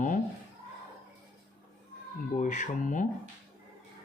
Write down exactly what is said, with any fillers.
বৈষম্য